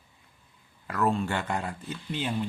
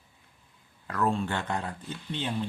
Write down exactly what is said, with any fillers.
Rongga karat ini yang